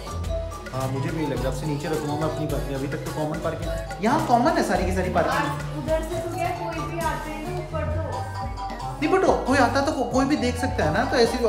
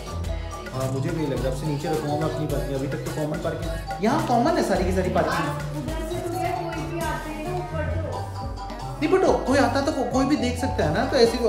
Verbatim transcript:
हाँ मुझे भी लग रहा है, आपसे नीचे रखूँगा मैं अपनी पार्किंग। अभी तक तो कॉमन पार्किंग, यहाँ कॉमन है सारी की सारी पार्किंग। उधर से तो क्या कोई भी आते हैं ऊपर तो नहीं, बट कोई आता तो कोई भी देख सकता है ना, तो ऐसी